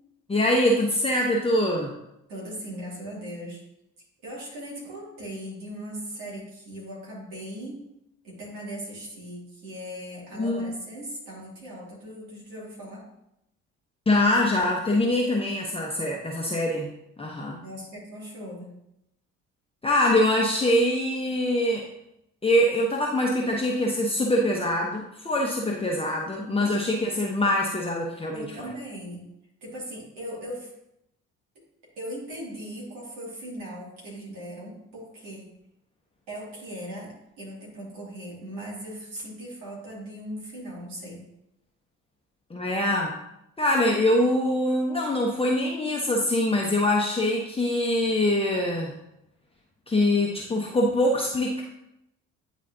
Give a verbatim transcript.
E aí, tudo certo, tu? Tudo sim, graças a Deus. Eu acho que eu nem te contei de uma série que eu acabei de terminar de assistir, que é Hum, Adolescence, tá muito alta. Tu, tu já ouviu falar? Já, já. Terminei também essa, sé- essa série. Aham. Nossa, o que é que tu achou? Cara, eu achei. Eu, eu tava com uma expectativa que ia ser super pesado. Foi super pesado, mas eu achei que ia ser mais pesado do que Eu realmente foi. também. Tipo assim, eu, eu, eu entendi qual foi o final que eles deram, porque é o que era e não tem pra onde correr, mas eu senti falta de um final, não sei. É. Cara, eu. Não, não foi nem isso assim, mas eu achei que. Que, tipo, ficou pouco explicado.